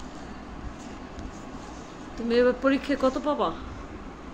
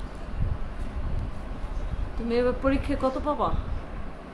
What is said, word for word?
তুমি এবার পরীক্ষায় কত পাবা?